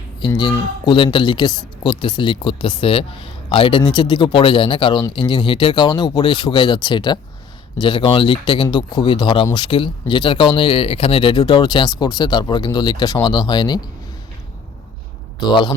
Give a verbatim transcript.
Engine কুলেন্টটা leakage করতেছে leak করতেছে আর এটা নিচের দিকেও পড়ে যায় না কারণ ইঞ্জিন হিটের কারণে উপরে শুকায় যাচ্ছে এটা, যেটার কারণে লিকটা কিন্তু খুবই ধরা মুশকিল, যেটার কারণে এখানে রেডিয়েটরও চেঞ্জ করছে তারপরে কিন্তু লিকটা সমাধান হয়নি। তো আলহামদুলিল্লাহ